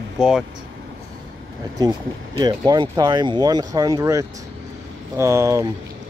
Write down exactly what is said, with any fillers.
bought, I think, yeah, one time one hundred um,